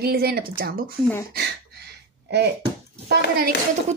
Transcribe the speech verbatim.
Li Zeynep tutacağım bu. Ne? Ee, ben hani hani içine